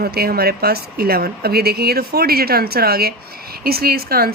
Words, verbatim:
होते हैं हमारे पास इलेवन। अब ये देखें, ये तो फोर डिजिट आंसर आ गया, इसलिए इसका आंसर